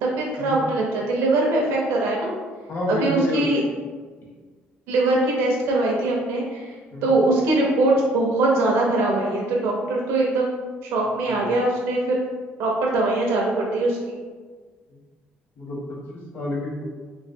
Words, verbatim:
तबीयत खराब होने लग जाती है, लिवर पे इफेक्ट कर रहा है ना। हाँ अभी बिल्कुल उसकी बिल्कुल। लिवर की टेस्ट करवाई थी हमने, तो हम्म। उसकी रिपोर्ट्स बहुत ज्यादा खराब आई है, तो डॉक्टर तो एकदम शॉक में आ गया, मतलब उसने फिर प्रॉपर दवाइयां चालू कर दी उसकी। मतलब पच्चीस साल की थी वो?